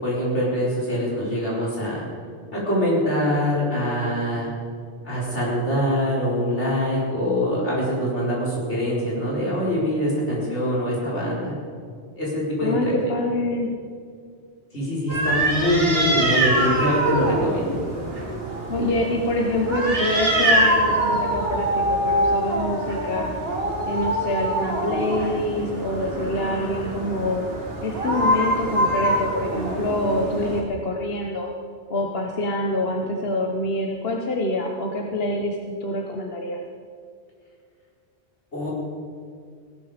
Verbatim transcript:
Por ejemplo, en redes sociales nos llegamos a a comentar, a a saludar, o un like, o a veces nos mandamos sugerencias, ¿no? De: "Oye, mira esta canción, o esta banda". Ese tipo de Ay, qué interacción. padre. Sí, sí, sí, está muy, muy genial, definitivamente lo recomiendo. Oye, y por ejemplo, si tuvieras que dar algún consejo para quien nunca ha usado música, eh, no sé, alguna playlist, o decirle a alguien como este momento concreto, por ejemplo, tú dijiste corriendo, o paseando, o antes de dormir, ¿cuál sería, o qué playlist tú recomendarías? O